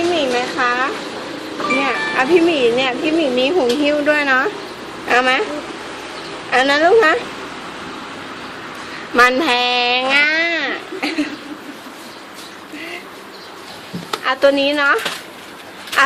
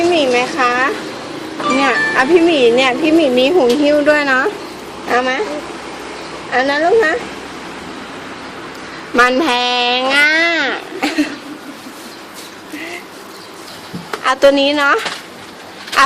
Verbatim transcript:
พี่หมีไหมคะเนี่ยอ่ะพี่หมีเนี่ยพี่หมีมีหูหิ้วด้วยเนาะเอาไหมเอานะลูกนะมันแพงอ่ะเอาตัวนี้เนาะ